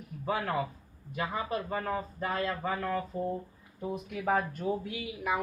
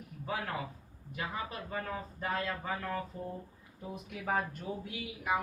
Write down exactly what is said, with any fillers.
one of, जहाँ पर one of the या वन ऑफ हो तो उसके बाद जो भी नाउन